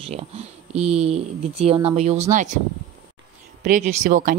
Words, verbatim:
И где нам ее узнать? Прежде всего, конечно,